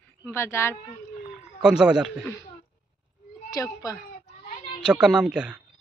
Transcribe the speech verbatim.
बाजार पे। कौन सा बाजार पे? चौक पर। चौक का नाम क्या है?